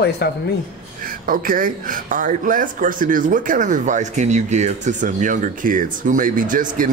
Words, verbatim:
It's stopping me. Okay. All right. Last question is, what kind of advice can you give to some younger kids who may be just getting